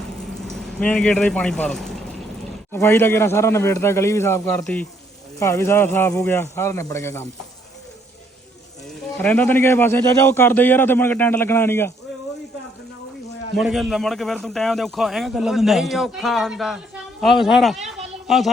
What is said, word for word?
Main gate ਦਾ ਹੀ ਪਾਣੀ ਪਾ ਦਿਓ। ਸਫਾਈ ਦਾ ਕਿਹੜਾ ਸਾਰਾ ਨਿਬੇੜਦਾ, ਗਲੀ ਵੀ ਸਾਫ਼ ਕਰਤੀ, ਘਰ ਵੀ ਸਾਰਾ ਸਾਫ਼ ਹੋ ਗਿਆ, ਸਾਰਾ ਨਿਬੜ ਗਿਆ ਕੰਮ। ਰਹਿੰਦਾ ਤਾਂ ਨਹੀਂ ਕਿਸੇ ਪਾਸੇ ਚਾਚਾ, ਉਹ ਕਰਦੇ ਯਾਰ ਉੱਥੇ ਮੁੜ ਕੇ ਟੈਂਟ ਲੱਗਣਾ ਨੀਗਾ। ਮੁੜ ਕੇ ਮੁੜ ਕੇ ਫਿਰ ਤੂੰ ਟਾਈਮ ਤੇ ਔਖਾ ਹੋਏਗਾ ਗੱਲਾਂ ਦਿੰਦਾ। ਔਖਾ ਹੁੰਦਾ ਆਹ ਸਾਰਾ ਆਹ